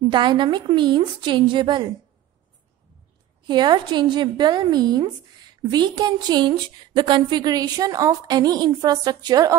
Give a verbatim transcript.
Dynamic means changeable. Here changeable means we can change the configuration of any infrastructure or